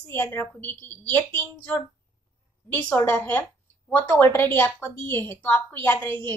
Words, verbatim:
से याद रखोगे कि ये तीन जो डिसऑर्डर है वो तो ऑलरेडी आपको दिए हैं, तो आपको याद रह जाएगा